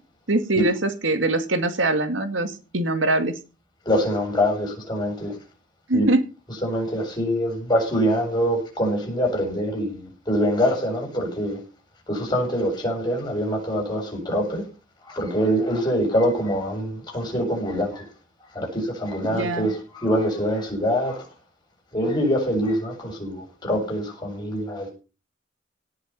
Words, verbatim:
Sí, sí, de esos que, de los que no se hablan, ¿no? Los innombrables. Los innombrables, justamente. Y justamente así va estudiando con el fin de aprender y pues vengarse, ¿no? Porque pues justamente los Chandrian habían matado a toda su tropa, porque él, él se dedicaba como a un, a un circo ambulante, artistas ambulantes, yeah. Iban de ciudad en ciudad. Él vivía feliz, ¿no? Con su tropa, su familia.